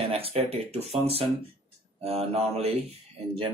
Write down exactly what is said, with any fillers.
can expect it to function uh, normally in general.